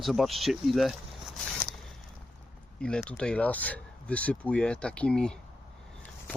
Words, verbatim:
Zobaczcie, ile, ile tutaj las wysypuje takimi